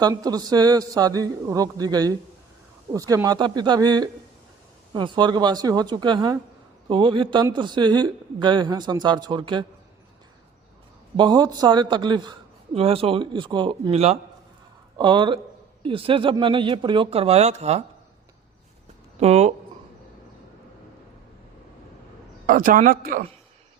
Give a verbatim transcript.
तंत्र से शादी रोक दी गई। उसके माता पिता भी स्वर्गवासी हो चुके हैं, तो वो भी तंत्र से ही गए हैं संसार छोड़ के। बहुत सारे तकलीफ़ जो है सो इसको मिला, और इससे जब मैंने ये प्रयोग करवाया था तो अचानक